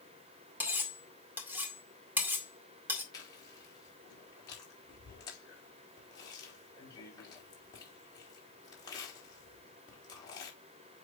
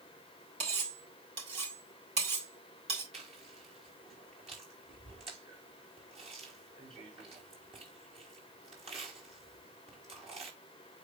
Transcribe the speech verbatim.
(no speech)